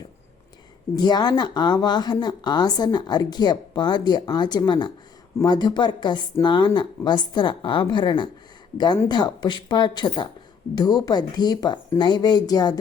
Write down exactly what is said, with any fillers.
ధ్యాన ఆవాహన ఆసన అర్ఘ్య పాద్య ఆచమన మధుపర్క స్నాన వస్త్ర ఆభరణ గంధ పుష్పాక్షత ధూప దీప నైవేద్యాదు